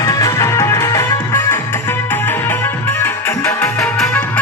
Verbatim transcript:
(no speech)